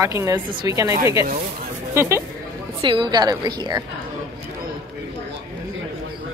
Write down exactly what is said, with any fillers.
Rocking those this weekend, I take it. Let's see what we've got over here.